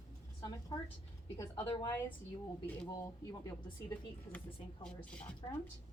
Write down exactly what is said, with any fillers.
stomach part, because otherwise you will be able, you won't be able to see the feet because it's the same color as the background.